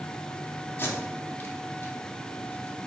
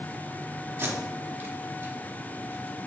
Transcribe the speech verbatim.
(no speech)